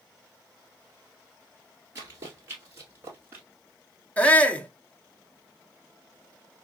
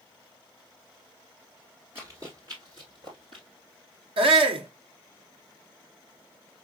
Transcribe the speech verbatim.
Hey!